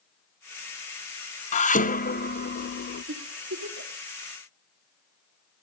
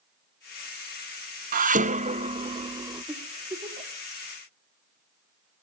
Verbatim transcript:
(no speech)